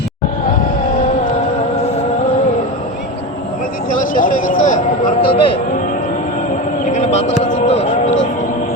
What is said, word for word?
খেলা শেষ হয়ে গেছে, আর খেলবে? এখানে বাতাস আছে তো, সুবিধা আছে।